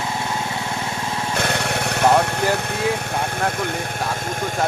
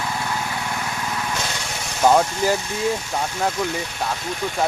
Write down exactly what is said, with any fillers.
power tiller দিয়ে কাজ না করলে কাকু তো